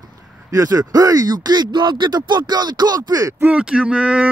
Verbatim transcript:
Yeah, I said, hey, you geek, now get the fuck out of the cockpit. Fuck you, man.